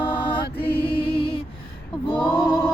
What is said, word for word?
Води,